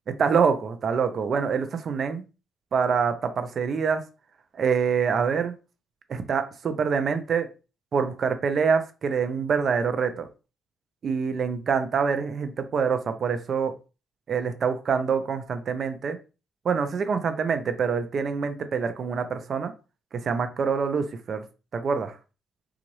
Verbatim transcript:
Estás loco, estás loco. Bueno, él usa su nen para taparse heridas. Eh, a ver, está súper demente por buscar peleas que le den un verdadero reto. Y le encanta ver gente poderosa, por eso él está buscando constantemente, bueno, no sé si constantemente, pero él tiene en mente pelear con una persona que se llama Crollo Lucifer, ¿te acuerdas?